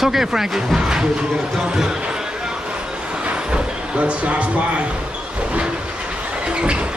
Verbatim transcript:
It's okay, Frankie. Good, you gotta dump it. That stops by.